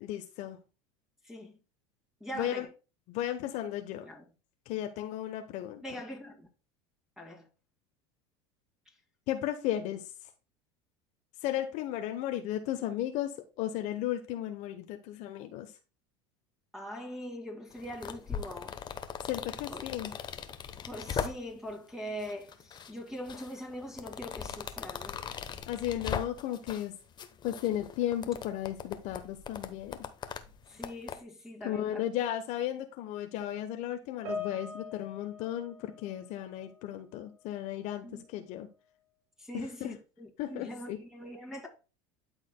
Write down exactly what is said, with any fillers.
Listo. Sí. Ya Voy, lo tengo. em- voy empezando yo, Venga, que ya tengo una venga, pregunta. empieza. A ver. ¿Qué prefieres? ¿Ser el primero en morir de tus amigos o ser el último en morir de tus amigos? Ay, yo prefería el último. Siento que Por- sí. Pues sí, porque yo quiero mucho a mis amigos y no quiero que sufran, ¿no? Así uno como que es, pues tiene tiempo para disfrutarlos también. Sí, sí, sí, Como también. bueno, ya sabiendo como ya voy a ser la última, los voy a disfrutar un montón porque se van a ir pronto, se van a ir antes que yo. Sí, sí, sí. Muy bien, muy Sí. bien, muy bien. Me toca.